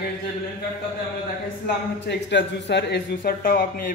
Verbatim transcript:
যে ব্লেন্ডারটাতে আমরা দেখাইছিলাম হচ্ছে এক্সট্রা জুসার, এই জুসারটাও আপনি